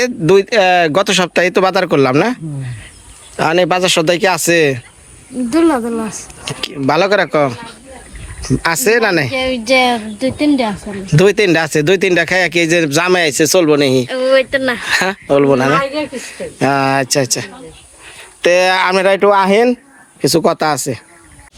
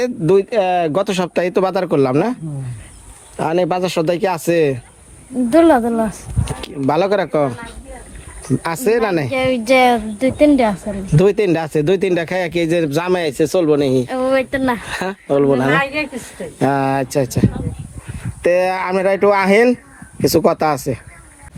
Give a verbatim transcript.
দুই গত সপ্তাহে তো বাজার করলাম না, আনে বাজার সদাই কি আছে? ভালো করে ক আছে না নাই? দুই তিনটা আছে, দুই তিনটা খাই কি যে জামাই আছে চলবো নাকি? বলবো না। আচ্ছা আচ্ছা, তে আপনারা একটু আহেন, কিছু কথা আছে।